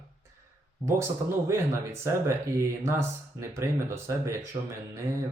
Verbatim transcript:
Бог сатану вигнав від себе і нас не прийме до себе, якщо ми не